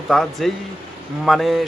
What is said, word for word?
তা যেই মানে